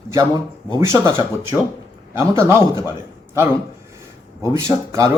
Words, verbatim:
যেমন ভবিষ্যৎ আশা করছো এমনটা নাও হতে পারে, কারণ ভবিষ্যৎ কারো